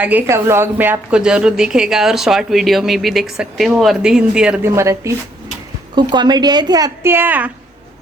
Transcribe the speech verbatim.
आगे का व्लॉग में आपको ज़रूर दिखेगा और शॉर्ट वीडियो में भी देख सकते हो। अर्धी हिंदी अर्धी मराठी। खूप कॉमेडी आहे ती आत्या।